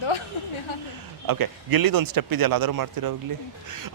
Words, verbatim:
okay ಗಿಲ್ಲಿದೊಂದು step ಇದೆಯಲ್ಲ ಅದಾರು ಮಾಡ್ತೀರಾ ಹೋಗ್ಲಿ